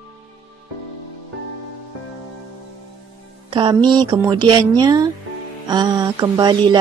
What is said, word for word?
Kami kemudiannya uh, kembali